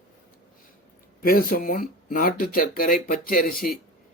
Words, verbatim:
பேசும் முன் நாட்டு சர்க்கரை, பச்சரிசி